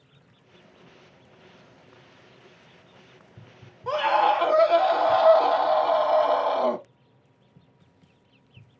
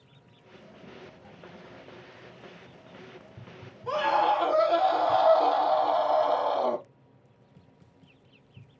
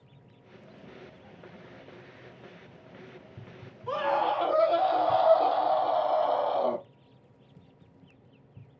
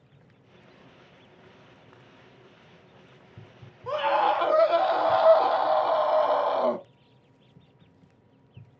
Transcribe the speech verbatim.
(no speech)